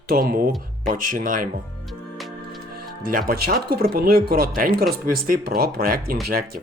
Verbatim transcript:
Тому починаємо. Для початку пропоную коротенько розповісти про проект Injective.